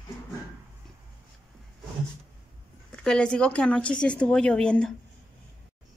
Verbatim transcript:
Porque les digo que anoche sí estuvo lloviendo.